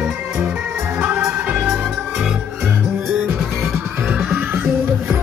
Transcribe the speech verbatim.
(no speech)